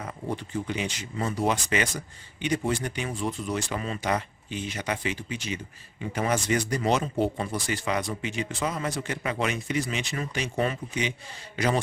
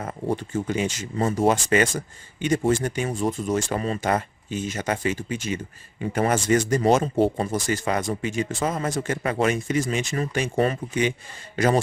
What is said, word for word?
outro que o cliente mandou as peças, e depois né, tem os outros dois para montar e já está feito o pedido. Então às vezes demora um pouco quando vocês fazem o pedido, pessoal, ah, mas eu quero para agora. Infelizmente não tem como, porque eu já mostrei